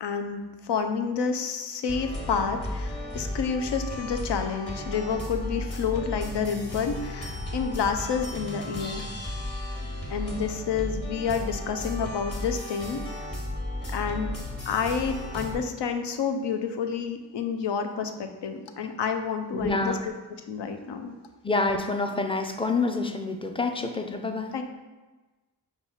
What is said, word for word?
and forming the safe path is crucial to the challenge. River could be flowed like the ripple in glasses in the air. And this is we are discussing about this thing, and I understand so beautifully in your perspective, and I want to end this Yeah, discussion right now. yeah, it's one of a nice conversation with you. Catch you later. Bye bye. Thank